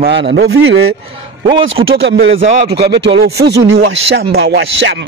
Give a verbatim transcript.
maana. Ndio vile wewe kutoka mbele za watu kaambia waliofuzu ni washamba washamba.